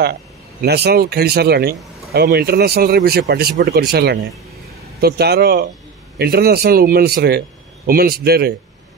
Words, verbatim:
National ଖେଳି ସାରିଲାଣି ଏବଂ ଇଣ୍ଟରନ୍ୟାସନାଲ୍ରେ ବି ସେ ପାର୍ଟିସିପେଟ୍ କରିସାରିଲାଣି। ତ ତାର ଇଣ୍ଟରନ୍ୟାସନାଲ୍ ଓମେନ୍ସରେ ଓମେନ୍ସ ଡେରେ